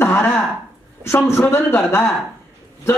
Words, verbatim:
धारा संशोधन गर्दा